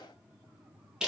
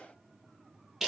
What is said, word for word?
(no speech)